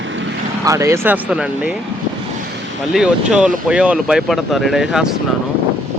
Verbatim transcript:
ఆడ వేసేస్తానండి, మళ్ళీ వచ్చేవాళ్ళు పోయేవాళ్ళు భయపడతారు. ఇక్కడ వేసేస్తున్నాను.